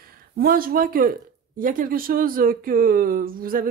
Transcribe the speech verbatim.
Moi, je vois qu'il y a quelque chose que vous avez